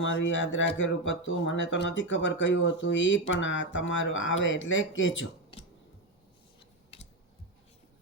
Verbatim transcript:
તમારું યાદ રાખેલું પત્તું મને તો નથી ખબર કયું હતું એ, પણ તમારું આવે એટલે કહેજો.